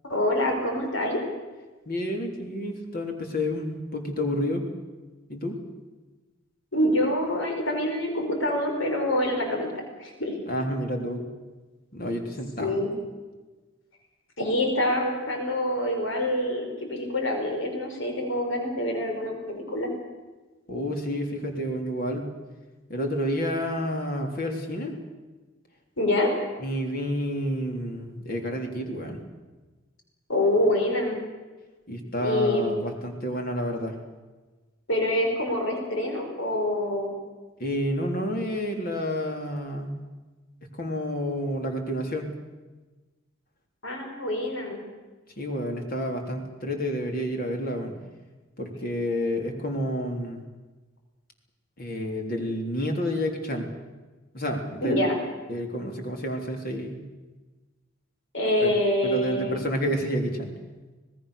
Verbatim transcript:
Hola, ¿cómo estáis? Bien, aquí estaba en el P C un poquito aburrido. ¿Y tú? Yo aquí también en el computador, pero en la camita. Ah, mira tú. No, yo estoy sentado. Sí, sí, estaba buscando igual qué película ver, no sé, tengo ganas de ver alguna película. Oh, sí, fíjate, bueno, igual. El otro día fui al cine ¿Ya? y vi mm, eh, Karate Kid, weón. Oh, buena. Y está Y, bastante buena, la verdad. pero es como reestreno o... Y no, no es la... Es como la continuación. Ah, buena. Sí, weón, está bastante entrete, debería ir a verla, weón. Porque es como eh, del nieto de Jackie Chan. O sea, del, Ya. de- como- no sé cómo se llama el sensei, pero, pero del, del Eh, personaje que es Jackie Chan.